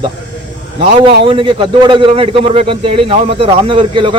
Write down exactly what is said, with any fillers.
ನಾವು ಅವನಿಗೆ ಕದ್ದು ಹೊಡೋಗಿರೋನ ಇಟ್ಕೊಂಡ್ಬರ್ಬೇಕಂತ ಹೇಳಿ ನಾವು ಮತ್ತೆ ರಾಮನಗರಕ್ಕೆ